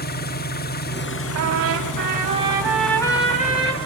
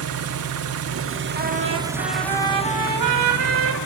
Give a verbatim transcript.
(no speech)